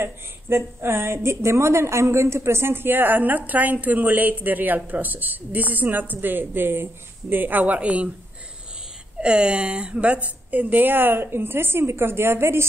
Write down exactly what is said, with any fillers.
that uh, the, the model I'm going to present here are not trying to emulate the real process. This is not the, the, the our aim. Uh, but they are interesting because they are very